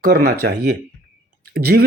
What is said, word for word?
करना चाहिए। जीवित